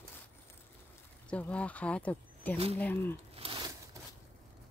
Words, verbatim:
จะว่าขาจะแข็งแรง